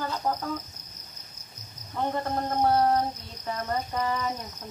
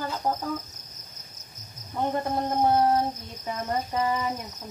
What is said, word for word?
Monggo teman-teman kita makan yang